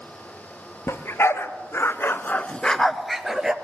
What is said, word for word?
(no speech)